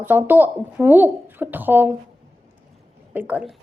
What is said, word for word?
สองตัวโอ้โหชุดทองไปก่อน